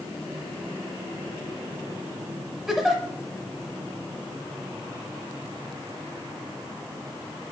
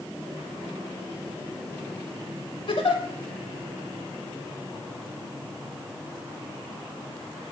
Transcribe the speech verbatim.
(no speech)